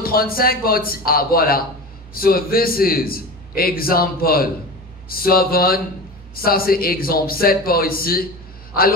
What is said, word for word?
trente-cinq partie A, voilà. So this is example seven. Ça c'est exemple sept par ici. Alors